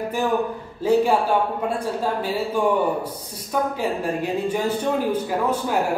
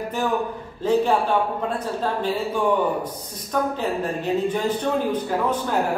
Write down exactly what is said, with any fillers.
हो लेके आता हूँ, आपको पता चलता है मेरे तो सिस्टम के अंदर यानी जो इंस्टॉल यूज कर रहा हूँ उसमें एरर